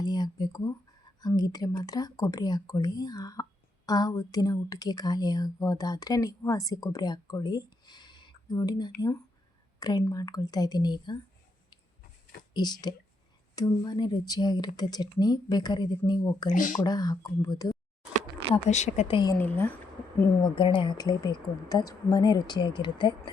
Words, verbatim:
ಖಾಲಿ ಆಗಬೇಕು. ಹಂಗಿದ್ರೆ ಮಾತ್ರ ಕೊಬ್ಬರಿ ಹಾಕ್ಕೊಳ್ಳಿ. ಆ ಹೊತ್ತಿನ ಊಟಕ್ಕೆ ಖಾಲಿ ಆಗೋದಾದರೆ ನೀವು ಹಸಿ ಕೊಬ್ಬರಿ ಹಾಕ್ಕೊಳ್ಳಿ. ನೋಡಿ ನಾನು ಗ್ರೈಂಡ್ ಮಾಡ್ಕೊಳ್ತಾ ಇದ್ದೀನಿ ಈಗ. ಇಷ್ಟೇ, ತುಂಬಾ ರುಚಿಯಾಗಿರುತ್ತೆ ಚಟ್ನಿ. ಬೇಕಾದ್ರೆ ಇದಕ್ಕೆ ನೀವು ಒಗ್ಗರಣೆ ಕೂಡ ಹಾಕ್ಕೊಬೋದು. ಅವಶ್ಯಕತೆ ಏನಿಲ್ಲ, ಒಗ್ಗರಣೆ ಹಾಕಲೇಬೇಕು ಅಂತ. ತುಂಬಾ ರುಚಿಯಾಗಿರುತ್ತೆ.